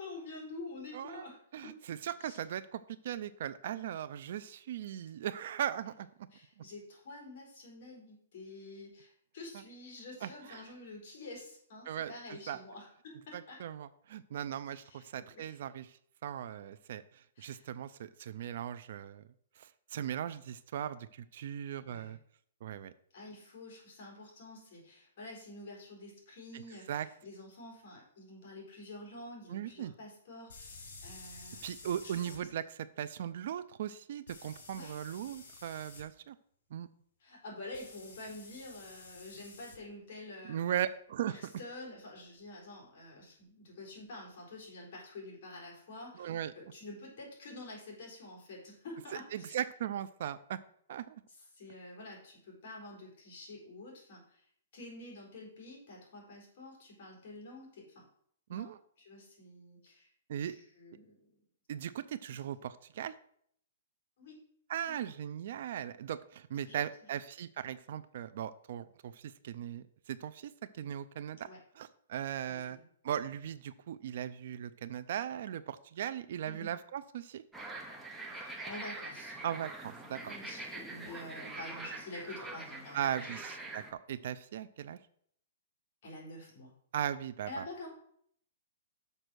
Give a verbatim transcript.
On vient d'où? On est quoi? C'est sûr que ça doit être compliqué à l'école. Alors, je suis J'ai trois nationalités. Que suis-je? C'est comme c'est un jeu de qui est-ce, hein, c'est Ouais, c'est pareil chez ça, moi. exactement. Non, non, moi je trouve ça très enrichissant, heu, c'est justement ce ce mélange, heu, ce mélange d'histoire, de culture, heu, Ouais. ouais, ouais. Ah, il faut, je trouve ça important, c'est voilà, c'est une ouverture d'esprit, heu, Exact. les enfants, enfin, ils vont parler plusieurs langues, ils ont plusieurs Oui. passeports, heu, Puis au je au pense que niveau de c l'acceptation de l'autre aussi, de comprendre Ouais. l'autre, heu, bien sûr. Mmh. Ah bah là, ils pourront pas me dire, heu: «J'aime pas telle ou telle, heu, Ouais. personne», enfin, je veux dire: «Attends, heu, de quoi tu me parles? Enfin, toi, tu viens de partout et nulle part à la fois, Oui. heu, tu ne peux être que dans l'acceptation, en fait». C'est exactement ça. C'est, heu, voilà, tu peux pas avoir de clichés ou autre, enfin, tu es né dans tel pays, tu as trois passeports, tu parles telle langue, tu es enfin, non, Mmh. tu vois? C'est Et je et du coup, tu es toujours au Portugal? Oui, Ah oui. génial! Donc mais ta Très, ta très. fille, par exemple, heu, bon, ton ton fils qui est né c'est ton fils ça qui est né au Canada? Ouais. Heu, Exactement. bon, lui, du coup, il a vu le Canada, le Portugal, il a Mmh vu la mh. France aussi? En vacances. En vacances, d'accord. Un petit peu, il a pas grand-chose, il a que trois ans, hein. Ah oui, d'accord et ta fille a quel âge? Elle a neuf mois. Ah oui, bah, Elle a voilà. pas d'an